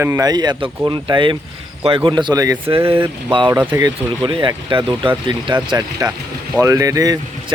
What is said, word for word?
নাই এতক্ষণ টাইম কয়েক ঘন্টা চলে গেছে বারোটা থেকে শুরু করি একটা দুটা তিনটা চারটা অলরেডি